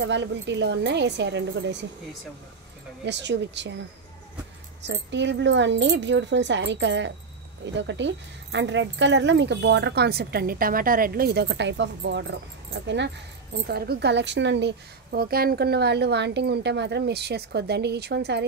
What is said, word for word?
అవైలబిలిటీలో ఉన్నాయి. వేసారు రెండు కూడా వేసి జస్ట్ చూపించాను. సో టీల్ బ్లూ అండి, బ్యూటిఫుల్ శారీ కలర్ ఇదొకటి. అండ్ రెడ్ కలర్లో మీకు బార్డర్ కాన్సెప్ట్ అండి, టమాటా రెడ్లో ఇదొక టైప్ ఆఫ్ బార్డర్. ఓకేనా, ఇంతవరకు కలెక్షన్ అండి. ఓకే అనుకున్న వాళ్ళు వాంటింగ్ ఉంటే మాత్రం మిస్ చేసుకోవద్దండి. Each one sari